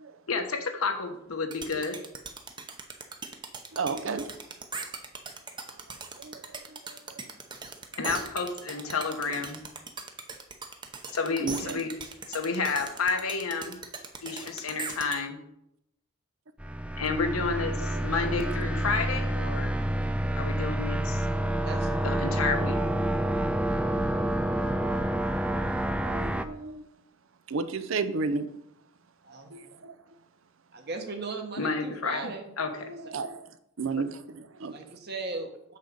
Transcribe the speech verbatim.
Yeah, six o'clock would, would be good. Oh, okay. And I'll post in Telegram. So we, so we, so we have five A M Eastern Standard Time, and we're doing this Monday through Friday, or are we doing this the entire week? What'd you say, Brittany? Um, I guess we're doing Monday, Monday through Friday. Friday. Okay. Uh, Monday. Okay. Like you said, one